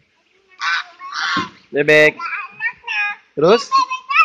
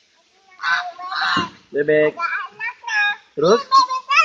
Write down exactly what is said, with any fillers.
Bebek. Terus?